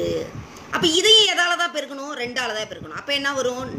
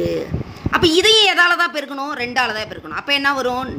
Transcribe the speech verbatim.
அப்போ இதையும் எதால தான் பெருக்கணும், ரெண்டால தான் பெருக்கணும். அப்போ என்ன வரும்,